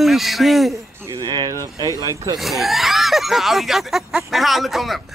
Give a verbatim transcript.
Holy shit. Getting added up, ate like cupcakes. Now, all you got to, now how I look on them.